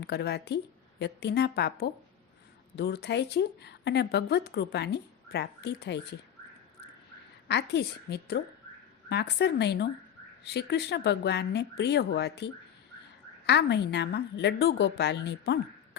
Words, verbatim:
કરવાથી વ્યક્તિના પાપો દૂર થાય છે અને ભગવત કૃપાની પ્રાપ્તિ થાય છે. આથી જ મિત્રો, માગસર મહિનો શ્રી કૃષ્ણ ભગવાનને પ્રિય હોવાથી આ મહિનામાં લડ્ડુ ગોપાલની પણ